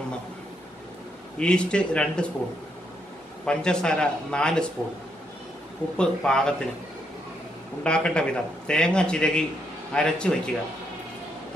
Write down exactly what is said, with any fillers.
East രണ്ട് spoon, പഞ്ചസാര നാല് സ്പൂൺ, ഉപ്പ് പാകത്തിന്. ഉണ്ടാക്കേണ്ട വിധം: തേങ്ങ ചിരകി അരച്ചു വയ്ക്കുക.